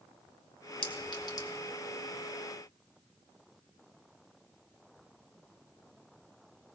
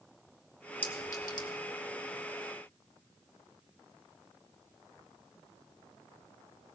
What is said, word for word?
(no speech)